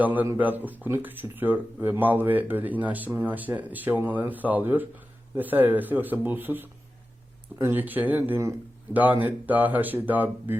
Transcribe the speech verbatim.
İnsanların biraz ufkunu küçültüyor ve mal ve böyle inançlı inançlı şey olmalarını sağlıyor vesaire vesaire. Yoksa bulutsuz önceki şeyler daha net, daha her şey daha büyük.